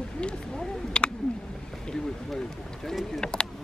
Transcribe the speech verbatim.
Диви, смотри,